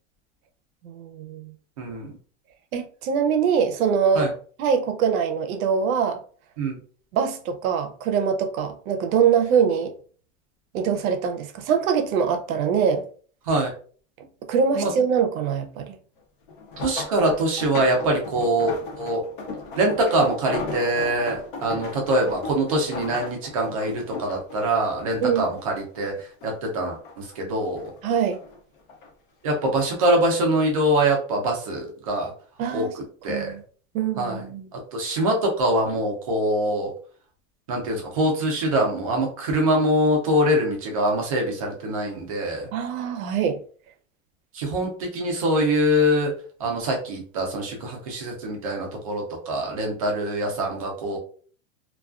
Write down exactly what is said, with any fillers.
うん。うん。え、ちなみに、その、はい。タイ国内の移動は、うん。バスとか車とか、なんかどんな風に移動されたんですか？ さん ヶ月もあったらね、はい。車必要まあ、なのかな、やっぱり。都市から都市はやっぱりこう、レンタカーも借りて、あの、例えばこの都市に何日間かいるとかだったら、レンタカーもうん。借りてやってたんですけど、はい。やっぱ場所から場所の移動はやっぱバスがああ、そ多くっか。て、うはい。ん。あと島とかはもうこう、なんていうんですか、交通手段もあんま車も通れる道があんま整備されてないんで、ああ、はい。基本的にそういう、あの、さっき言ったその宿泊施設みたいなところとか、レンタル屋さんがこう、